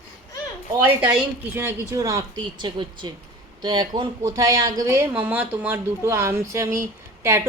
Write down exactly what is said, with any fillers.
All time কিছু না কিছু আঁকতে ইচ্ছে করছে। তো এখন কোথায় আঁকবে মামা? তোমার দুটো আর্মসে আমি ট্যাটু